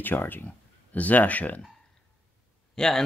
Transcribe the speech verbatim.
Charging. Sehr schön. Ja,